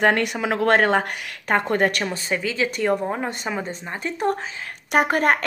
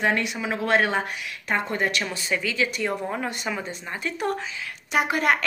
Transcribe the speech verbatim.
da nisam ono govorila, tako da ćemo se vidjeti ovo ono, samo da znate to. Tako da,